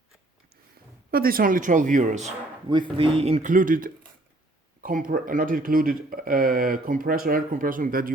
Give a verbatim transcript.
But it's only twelve euros with the included, compre not included uh, compressor, air compressor that you